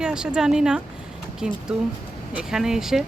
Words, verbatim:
আসে জানি না, কিন্তু এখানে এসে